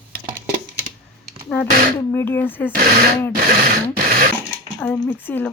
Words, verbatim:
நான் வந்து medium size வெங்காயம் எடுத்துக்கிறேன். அதை மிக்சியில்